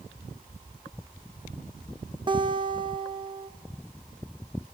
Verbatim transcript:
(no speech)